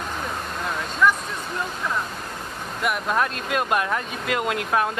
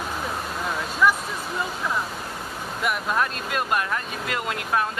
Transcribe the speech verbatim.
Justice will come. But how do you feel about it? How did you feel when you found out?